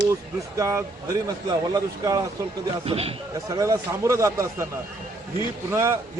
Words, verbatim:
पाऊस दुष्काळ जरी नसला, वल्ला दुष्काळ असेल कधी असेल, या सगळ्याला सामोरं जात असताना ही पुन्हा